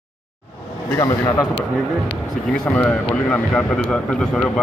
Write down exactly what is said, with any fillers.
Μπήκαμε δυνατά στο παιχνίδι, ξεκινήσαμε πολύ δυναμικά, παίζοντας ωραίο μπάσκετ.